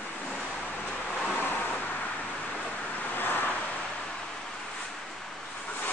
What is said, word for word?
(no speech)